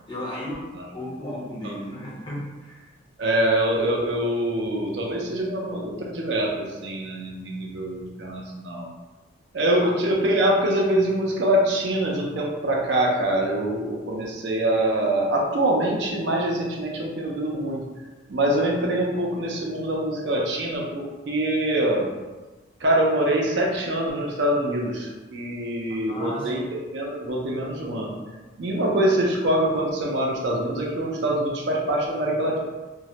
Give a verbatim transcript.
Eu, aí o, o, o medo, né? É, eu, eu, eu- talvez seja meu, meu predileto, assim, né, em nível internacional. É, eu, eu peguei épocas às vezes em música latina de um tempo pra cá, cara. Eu, eu comecei a. Atualmente, mais recentemente, eu não tenho ouvido muito. Mas eu entrei um pouco nesse mundo da música latina porque, cara, eu morei sete anos nos Estados Unidos e Ah, voltei, sim. tem men- voltei menos de um ano. E uma coisa que você descobre quando você mora nos Estados Unidos é que os Estados Unidos faz parte da América Latina.